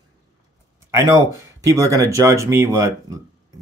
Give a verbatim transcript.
I know people are going to judge me, what